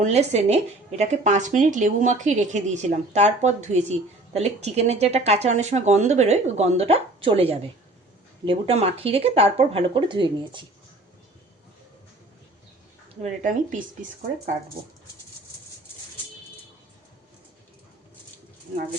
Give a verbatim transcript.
Boneless এনে এটাকে পাঁচ মিনিট লেবু মাখিয়ে রেখে দিয়েছিলাম, তারপর ধুয়েছি। তাহলে চিকেনের যে একটা কাঁচা অনেক সময় গন্ধ বেরোয়, ওই গন্ধটা চলে যাবে। লেবুটা মাখিয়ে রেখে তারপর ভালো করে ধুয়ে নিয়েছি। এবার এটা আমি পিস পিস করে কাটবো। আগে